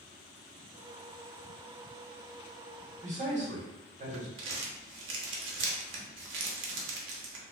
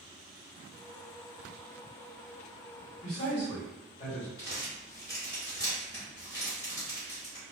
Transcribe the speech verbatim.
Precisely. That is,